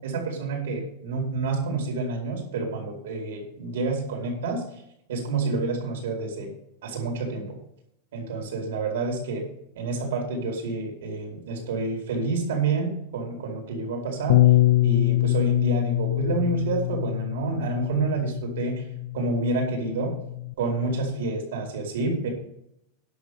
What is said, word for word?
esa persona que no, no has conocido en años, pero cuando eh, llegas y conectas, es como si lo hubieras conocido desde hace mucho tiempo. Entonces, la verdad es que en esa parte yo sí eh, estoy feliz también con, con lo que llegó a pasar. Y pues hoy en día digo, pues la universidad fue buena, ¿no? A lo mejor no la disfruté como hubiera querido, con muchas fiestas y así,